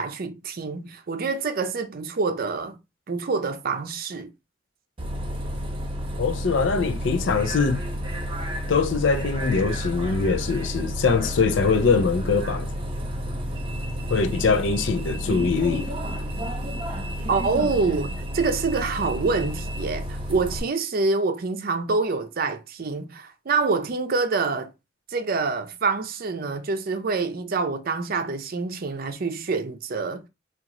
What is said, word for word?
来去听，我觉得这个是不错的不错的方式。哦，是吗？那你平常是都是在听流行音乐，是不是这样子？所以才会热门歌榜会比较引起你的注意力。哦，这个是个好问题耶。我其实我平常都有在听，那我听歌的这个方式呢，就是会依照我当下的心情来去选择